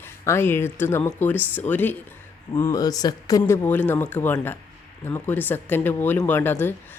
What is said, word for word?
ആ എഴുത്ത് നമുക്കൊരു ഒരു സെക്കൻഡ് പോലും നമുക്ക് വേണ്ട, നമുക്കൊരു സെക്കൻഡ് പോലും വേണ്ട, അത്